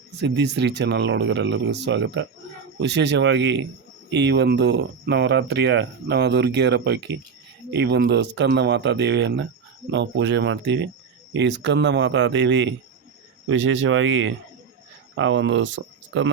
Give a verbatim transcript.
ಸಿದ್ಧಿಶ್ರೀ channel ನೋಡುಗರೆಲ್ಲರಿಗೂ ಸ್ವಾಗತ. ವಿಶೇಷವಾಗಿ ಈ ಒಂದು ನವರಾತ್ರಿಯ ನವದುರ್ಗಿಯರ ಪೈಕಿ ಈ ಒಂದು ಸ್ಕಂದ ಮಾತಾದೇವಿಯನ್ನು ನಾವು ಪೂಜೆ ಮಾಡ್ತೀವಿ. ಈ ಸ್ಕಂದ ಮಾತಾದೇವಿ ವಿಶೇಷವಾಗಿ ಆ ಒಂದು ಸ್ಕಂದ